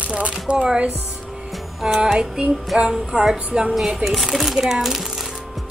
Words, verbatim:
So, of course, uh, I think ang um, carbs lang nito is three grams.